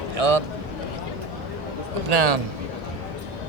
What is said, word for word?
और अपना